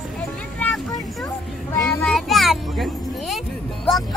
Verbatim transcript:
Okay?